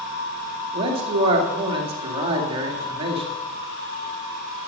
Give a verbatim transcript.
Whence do our opponents derive their information?